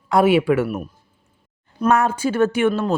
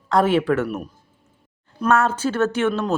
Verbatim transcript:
അറിയപ്പെടുന്നു. മാർച്ച് ഇരുപത്തിയൊന്ന് മുതൽ